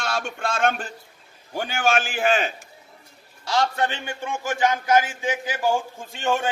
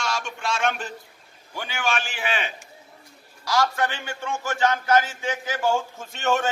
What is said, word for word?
अब प्रारंभ होने वाली है। आप सभी मित्रों को जानकारी देके बहुत खुशी हो रही है।